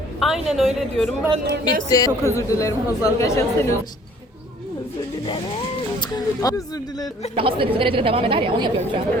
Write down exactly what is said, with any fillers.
Aynen öyle diyorum. Ben Nurten çok özür dilerim Hazal. Gerçekten seni özür dilerim. Özür dilerim. Özür dilerim. Hasta rezil devam eder ya, onu yapıyorum şu an.